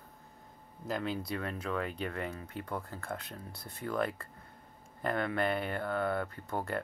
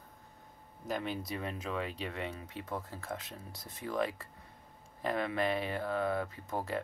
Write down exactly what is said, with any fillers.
that means you enjoy giving people concussions. If you like M M A, uh, people get